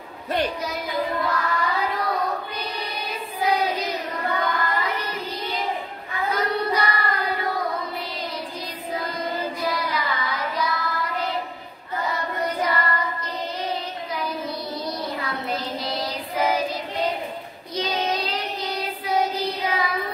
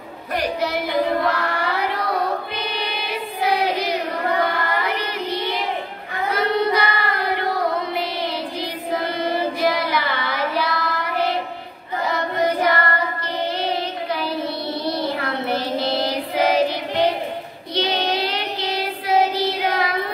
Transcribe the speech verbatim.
तलवारों पे सरवार लिए, अंगारों में जिस्म जलाया है, तब जाके कहीं हमने सर पे ये